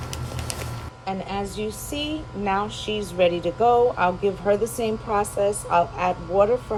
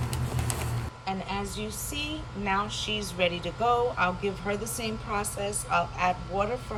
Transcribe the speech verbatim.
And as you see, now she's ready to go. I'll give her the same process. I'll add water for